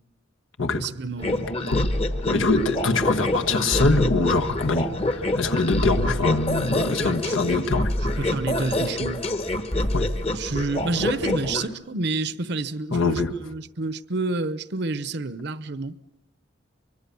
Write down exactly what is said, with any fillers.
Ok. C'est bien normal. Mais du coup, t- toi, tu préfères partir seul ou genre accompagné? Est-ce que les deux te dérangent? Enfin, est-ce que un deux te dérange? Je peux faire les deux, franchement. Je... Bah, j'ai jamais fait de voyage seul, je crois, mais je peux faire les seuls. Je, je, peux, je, peux, je, peux, je peux voyager seul largement.